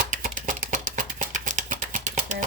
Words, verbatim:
Ve